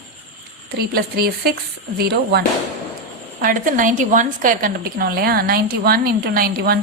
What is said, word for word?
Three plus three six zero one. அடுத்து ninety one square கண்டுபிடிக்கணும் இல்லையா? Ninety one into ninety one